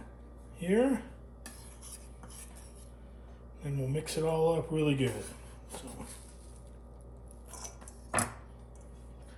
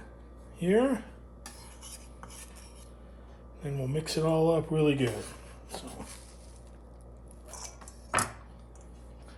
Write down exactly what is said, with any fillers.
here. And we'll mix it all up really good. So.